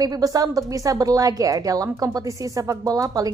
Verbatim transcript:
Mimpi besar untuk bisa berlaga dalam kompetisi sepak bola paling